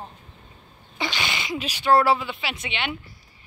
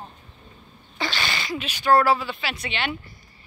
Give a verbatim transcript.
Just throw it over the fence again.